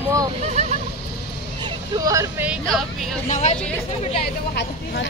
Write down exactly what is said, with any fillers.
वो टूर में ही काफी है। नवा जो इसमें बिठाए थे वो हाथ